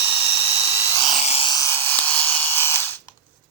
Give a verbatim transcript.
(no speech)